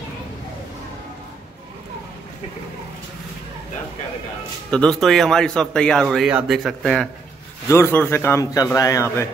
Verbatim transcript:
तो दोस्तों ये हमारी शॉप तैयार हो रही है, आप देख सकते हैं जोर शोर से काम चल रहा है यहाँ पे।